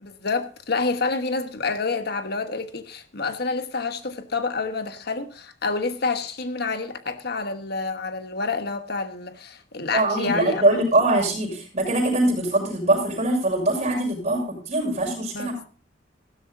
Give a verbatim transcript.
بالظبط. لا هي فعلا في ناس بتبقى غاوية دعم، اللي هو تقولك ايه، ما اصل انا لسه هشطه في الطبق قبل ما ادخله، او لسه هشيل من عليه الاكل على ال... على الورق اللي هو بتاع ال... اه الاكل عادي، انا يعني، او بقول لك اه هشيل، ما كده كده انت بتفضي الاطباق في الحلل، فنضفي عادي الاطباق وحطيها ما فيهاش مشكله.